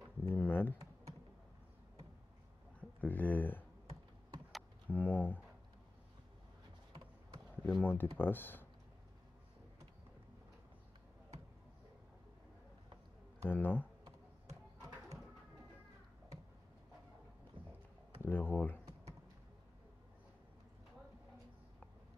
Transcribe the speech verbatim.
animal, les mots, les mots de passe, le nom, le rôle.